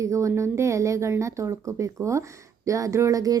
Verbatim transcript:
ಈಗ ಒಂದೊಂದೇ ಎಲೆಗಳನ್ನ ತೊಳ್ಕೊಬೇಕು. ಅದರೊಳಗೆ